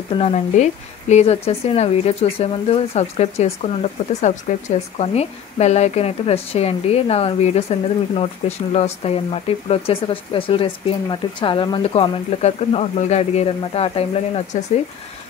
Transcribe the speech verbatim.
చెప్తున్నానండి. ప్లీజ్ వచ్చేసి నా వీడియో చూసే ముందు సబ్స్క్రైబ్ చేసుకొని ఉండకపోతే సబ్స్క్రైబ్ చేసుకొని బెల్ ఐకాన్ అయితే ప్రెస్ చేయండి. నా వీడియోస్ అనేది మీకు నోటిఫికేషన్లో వస్తాయి అనమాట. ఇప్పుడు వచ్చేసి ఒక స్పెషల్ రెసిపీ అనమాట. చాలామంది కామెంట్లు కాక నార్మల్గా అడిగారు అనమాట. ఆ టైంలో నేను వచ్చేసి